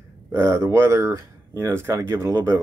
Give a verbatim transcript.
Uh, the weather, you know, is kind of giving a little bit of